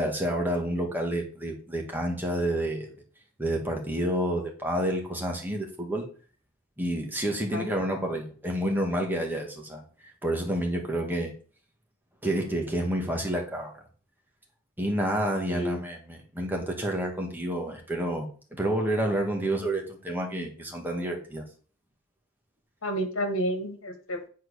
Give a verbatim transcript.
se abra un local de, de, de cancha, de, de, de partido, de pádel, cosas así, de fútbol. Y sí o sí tiene que haber una parrilla. Es muy normal que haya eso, o sea. Por eso también yo creo que, que, que, que es muy fácil acá, ¿verdad? Y nada, Diana, Y me, me, me encantó charlar contigo. Espero, espero volver a hablar contigo sobre estos temas que, que son tan divertidos. a mí también, este,